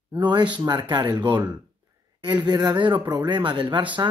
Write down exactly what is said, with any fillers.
no es marcar el gol. El verdadero problema del Barça